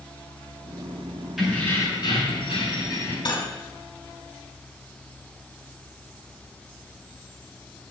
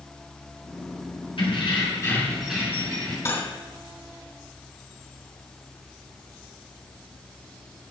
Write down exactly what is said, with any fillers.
(no speech)